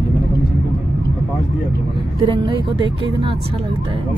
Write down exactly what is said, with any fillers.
तिरंगे को देख के इतना अच्छा लगता है।